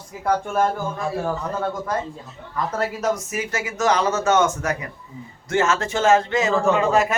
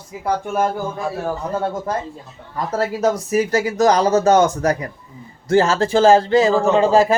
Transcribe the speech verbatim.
কাজ চলে আসবে। হাতাটা কোথায়? হাতাটা কিন্তু স্লিপটা কিন্তু আলাদা দেওয়া আছে, দেখেন দুই হাতে চলে আসবে। এবং দেখেন